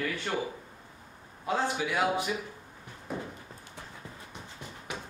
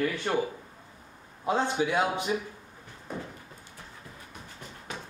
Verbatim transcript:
Very short. Oh, that's good. It helps him.